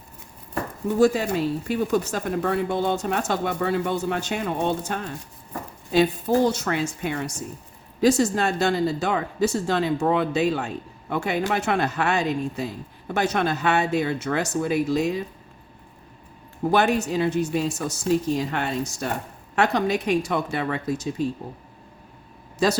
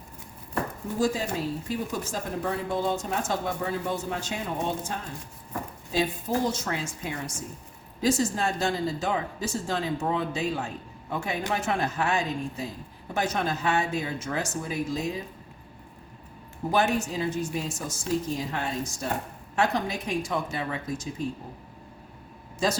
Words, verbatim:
What that mean? People put stuff in a burning bowl all the time. I talk about burning bowls on my channel all the time. In full transparency. This is not done in the dark. This is done in broad daylight. Okay? Nobody trying to hide anything. Nobody trying to hide their address where they live. Why these energies being so sneaky and hiding stuff? How come they can't talk directly to people? That's what